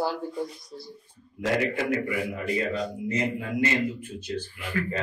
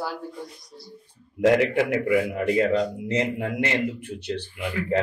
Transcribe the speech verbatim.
Director ni ఎప్పుడైనా అడిగారా నేను నన్నే ఎందుకు చూస్ చేసుకున్నారు